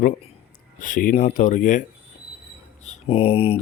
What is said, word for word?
ಶ್ರೀನಾಥ್ ಅವರಿಗೆ